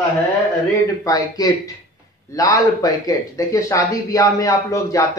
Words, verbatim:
है red packet, लाल packet. देखिए शादी ब्याह में आप लोग जाते